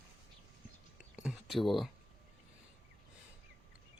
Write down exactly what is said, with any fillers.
ते बघा